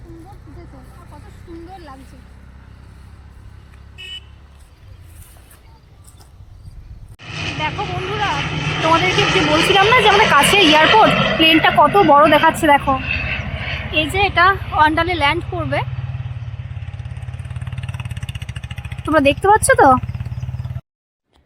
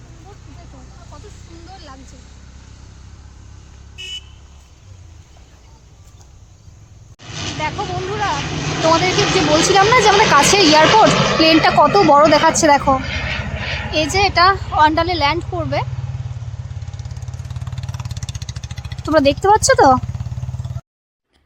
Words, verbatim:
সুন্দর দেখো কত সুন্দর লাগছে। দেখো বন্ধুরা, তোমাদেরকে যে বলছিলাম না যে আমাদের কাছে এয়ারপোর্ট, প্লেনটা কত বড় দেখাচ্ছে দেখো। এই যে এটা ওয়ান্ডারলে ল্যান্ড করবে, তোমরা দেখতে পাচ্ছ তো।